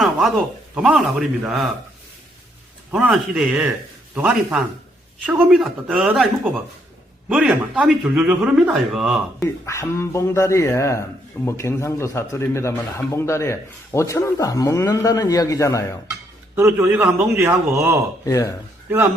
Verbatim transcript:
와도 도망을 가버립니다. 도난한 시대에 도가니탕 최고입니다. 떳떳하게 먹고 머리에만 땀이 줄줄줄 흐릅니다. 이거 한 봉다리에 뭐 경상도 사투리입니다만 한 봉다리에 오천 원도 안 먹는다는 이야기잖아요. 그렇죠. 이거 한 봉지하고 예. 이거 한